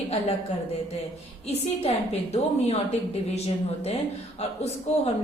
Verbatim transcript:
अलग कर देते हैं। इसी टाइम पे दो मियोटिक डिवीजन होते हैं और उसको हम